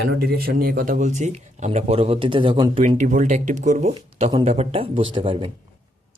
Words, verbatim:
কেন ডিরেকশন নিয়ে কথা বলছি আমরা পরবর্তীতে যখন টোয়েন্টি ভোল্ট অ্যাক্টিভ করব তখন ব্যাপারটা বুঝতে পারবেন।